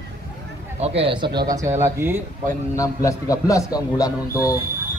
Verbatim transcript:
Oke, saya dilakukan sekali lagi, poin enam belas tiga belas keunggulan untuk